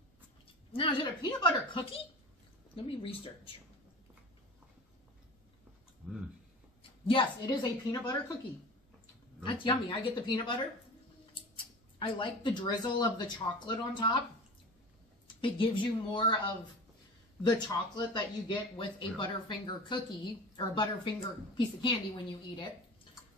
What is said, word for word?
Now, is it a peanut butter cookie? Let me research. Mm. Yes, it is a peanut butter cookie. That's okay. Yummy. I get the peanut butter. I like the drizzle of the chocolate on top. It gives you more of the chocolate that you get with a yeah. Butterfinger cookie or a Butterfinger piece of candy when you eat it.